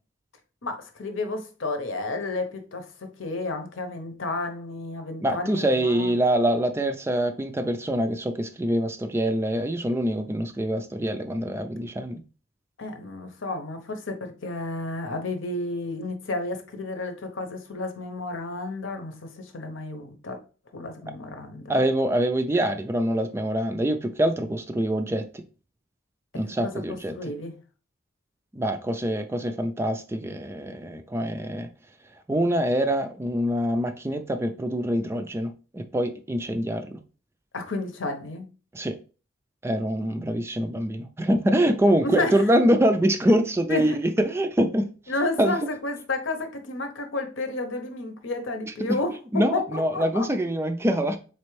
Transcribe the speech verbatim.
Ma scrivevo storielle piuttosto che anche a venti anni, a venti Ma tu anni sei già. la, la- la terza, quinta persona che so che scriveva storielle. Io sono l'unico che non scriveva storielle quando aveva quindici anni. Eh, non lo so, ma forse perché avevi, iniziavi a scrivere le tue cose sulla smemoranda, non so se ce l'hai mai avuta tu la smemoranda. Avevo, avevo i diari, però non la smemoranda. Io più che altro costruivo oggetti, E un che sacco cosa di oggetti. costruivi? Bah, cose, cose fantastiche. Come... Una era una macchinetta per produrre idrogeno e poi incendiarlo. A quindici anni? Sì, ero un bravissimo bambino. Comunque, tornando al discorso dei... Non so se questa cosa che ti manca quel periodo lì mi inquieta di più. No, no, la cosa che mi mancava